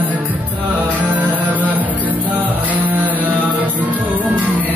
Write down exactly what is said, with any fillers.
महकता है महकता है आज तो